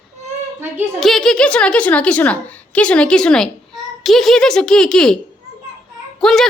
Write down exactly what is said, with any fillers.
কি কি কিছু না কিছু না কিছু না কিছু না কিছু নাই কি কি দেখছো কি কি কোন জায়গায়